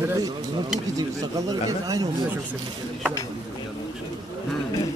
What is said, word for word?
Sakalları aynı oluyor.